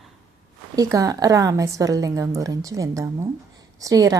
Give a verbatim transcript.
ఇక రామేశ్వర లింగం గురించి విందాము. శ్రీ